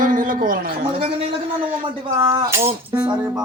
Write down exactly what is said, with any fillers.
నీళ్ళకు నీళ్ళకు నన్ను పోమంటివా? సరే.